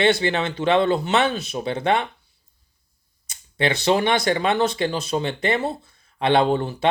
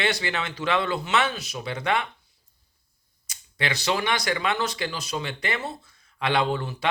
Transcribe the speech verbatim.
es bienaventurados los mansos, ¿verdad? Personas, hermanos, que nos sometemos a la voluntad